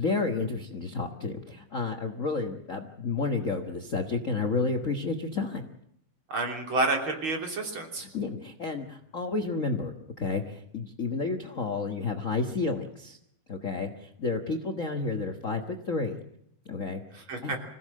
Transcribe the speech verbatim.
Very interesting to talk to. Uh, I really I want to go over the subject, and I really appreciate your time. I'm glad I could be of assistance. Yeah. And always remember, okay, e- even though you're tall and you have high ceilings, okay, there are people down here that are five foot three, okay?